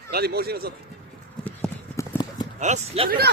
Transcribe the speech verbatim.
Hadi borcunu sat. Aras, yap.